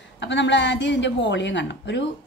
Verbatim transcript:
അപ്പോൾ നമ്മൾ ആദ്യം ഇതിൻ്റെ വോളിയം കാണണം. ഒരു